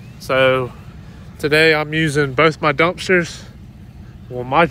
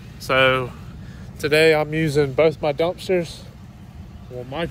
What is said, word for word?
So today I'm using both my dumpsters. Well, my